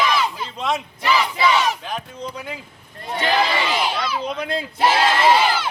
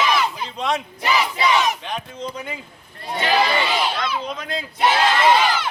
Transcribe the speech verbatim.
We want justice. Battery opening. Battery opening.